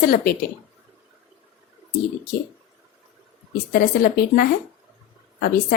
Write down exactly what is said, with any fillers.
से लपेटें। ये देखिए इस तरह से लपेटना है। अब इस